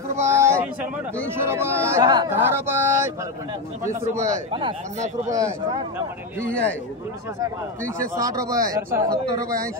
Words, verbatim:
रुपये तीनशे रुपये दहा रुपये वीस रुपये पन्नास रुपये तीनशे साठ रुपये सत्तर रुपये ऐंशी